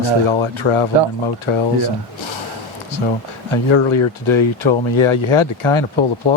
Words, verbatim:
They all that travel yeah. and motels. Yeah. And so uh, earlier today you told me, yeah, you had to kind of pull the plug.